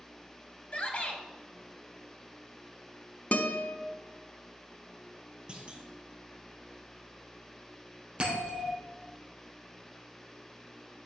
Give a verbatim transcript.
(no speech)